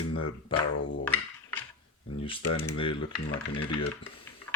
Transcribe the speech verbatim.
in the barrel, or, and you're standing there looking like an idiot.